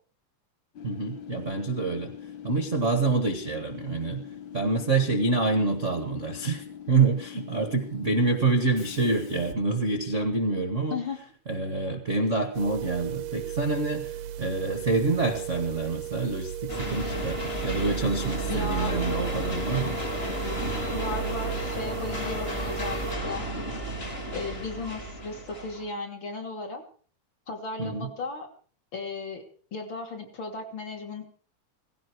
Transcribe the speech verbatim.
Hı hı. Ya bence de öyle. Ama işte bazen o da işe yaramıyor. Hani ben mesela şey yine aynı notu aldım o dersi. Artık benim yapabileceğim bir şey yok yani. Nasıl geçeceğim bilmiyorum ama e, benim de aklıma o geldi. Peki sen hani e, sevdiğin dersler neler mesela? Lojistiksedir işte. Ya da böyle çalışmak istediğin Ya yönde o falan var mı? var var şeye bayılıyorum özellikle. E, business ve strateji yani genel olarak Hı hı. pazarlamada e, ya da hani product management